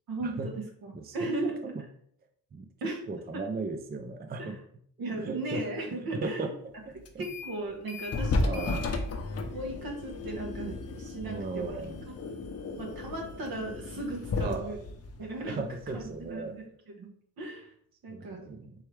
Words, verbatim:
あ、本当ですか。結構たまんないですよね。いやねえ。結構なんか私もポイ活ってなんかしなくても、まあたまったらすぐ使うみたいな感じなんですけど、なんか。